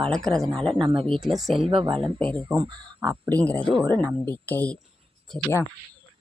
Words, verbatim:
வளர்க்குறதுனால நம்ம வீட்டில் செல்வ வளம் பெருகும் அப்படிங்கிறது ஒரு நம்பிக்கை. சரியா?